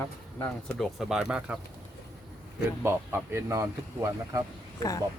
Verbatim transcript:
นั่งสะดวกสบายมากครับเป็นเบาะปรับเอนนอนทุกตัวนะครับเป็นเบาะ